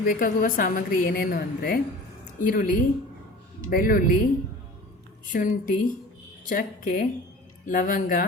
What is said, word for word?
ಬೇಕಾಗುವ ಸಾಮಗ್ರಿ ಏನೇನು ಅಂದರೆ ಈರುಳ್ಳಿ, ಬೆಳ್ಳುಳ್ಳಿ, ಶುಂಠಿ, ಚಕ್ಕೆ, ಲವಂಗ,